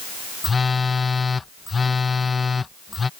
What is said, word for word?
(no speech)